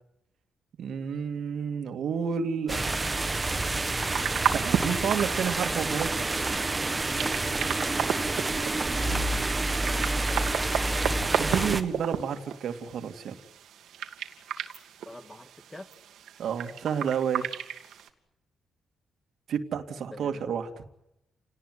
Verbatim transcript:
مم، نقول لا، ممكن اقول لك تاني حرف وخلاص. اديني بلد بحرف الكاف وخلاص يلا. بلد بحرف الكاف. اه سهلة أوي. في بتاع ثانية تسعتاشر واحدة.